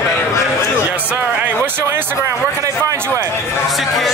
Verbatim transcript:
Yes, sir. Hey, what's your Instagram? Where can they find you at?